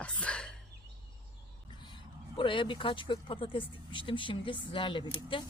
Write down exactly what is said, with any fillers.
Buraya birkaç kök patates dikmiştim. Şimdi sizlerle birlikte